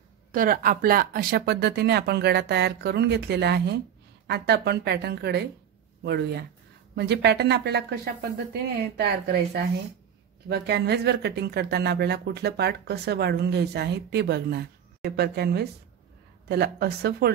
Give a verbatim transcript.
तर आपला अशा पद्धतीने आपण गळा तयार करून घेतलेला आहे। आता आपण पॅटर्नकडे वळूया। म्हणजे पॅटर्न आपल्याला कशा पद्धतीने तयार करायचा आहे किंवा कॅनव्हासवर कटिंग करताना आपल्याला कुठलं पार्ट कसं वाढवून घ्यायचं आहे ते बघणार। पेपर कॅनव्हास त्याला असं फोल्ड